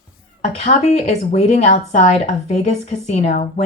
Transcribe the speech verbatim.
A cabbie is waiting outside a Vegas casino when